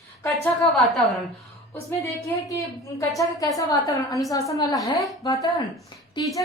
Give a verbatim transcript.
कक्षा का वातावरण, उसमें देखिए कि कक्षा का कैसा वातावरण, अनुशासन वाला है वातावरण, टीचर